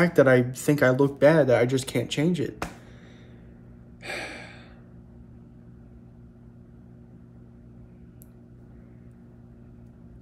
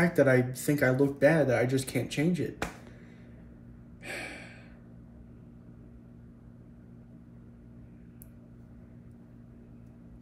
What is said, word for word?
fact that I think I look bad, that I just can't change it.